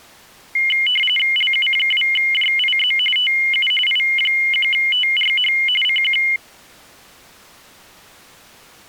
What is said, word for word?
(no speech)